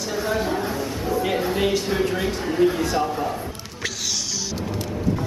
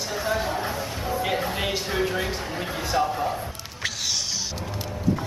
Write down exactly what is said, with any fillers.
Getting these two drinks, rig yourself up.